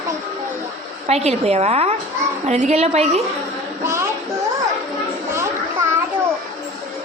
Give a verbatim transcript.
పైకి వెళ్ళిపోయావా? మరి ఎందుకు వెళ్ళావు పైకి?